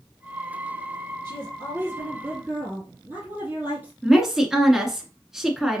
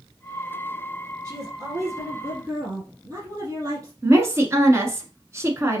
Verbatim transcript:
She has always been a good girl, not one of your like... Mercy on us, she cried